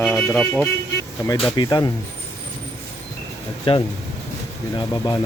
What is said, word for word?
Uh, drop off sa may dapitan. At yan, binababa na.